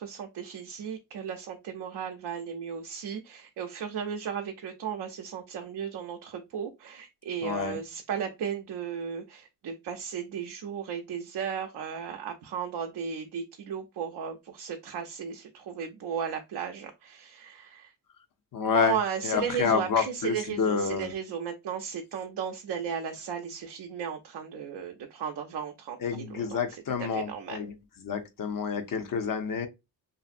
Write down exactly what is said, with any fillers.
santé physique, la santé morale va aller mieux aussi et au fur et à mesure avec le temps, on va se sentir mieux dans notre peau et heu, Ouais. c'est pas la peine de de passer des jours et des heures, heu, à prendre des des kilos pour, heu, pour se tracer, se trouver beau à la plage. Non, Ouais, heu, et c'est les après réseaux. Après, avoir c'est les plus réseaux, c'est les de réseaux. Maintenant, c'est tendance d'aller à la salle et se filmer en train de de prendre vingt ou trente kilos, donc c'est tout à fait exactement, normal. exactement. Il y a quelques années